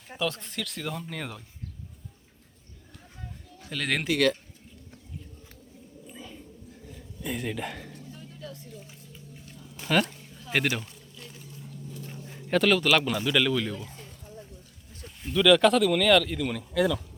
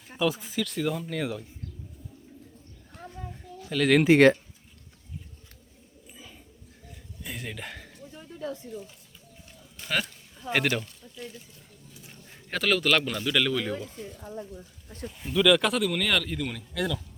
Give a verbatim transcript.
তাও ছিটছি যখন নিয়ে যাই তাহলে যেন থেকে এই যে এটা হ্যাঁ এই দুটাও এত লেবু তো লাগবো না দুইটা লেবু লেবু দুইটা কাঁচা দিব নি আর ই দিব নি এই জানো